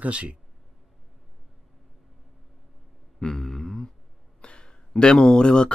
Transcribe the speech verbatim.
かし。ふーん。でも俺は